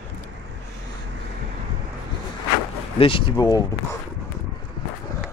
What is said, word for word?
Leş gibi olduk.